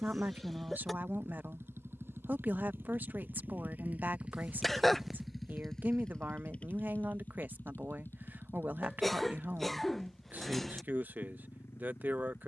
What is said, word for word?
Not my funeral, so I won't meddle. Hope you'll have first-rate sport and bag of bracelets. Here, give me the varmint and you hang on to Chris, my boy, or we'll have to cart you home. Excuses that there are